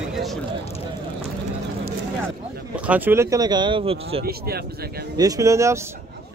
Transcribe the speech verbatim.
Qancha bo'layotgan ekan ho'kizcha? besh deyapmiz aka. besh million deyapsiz?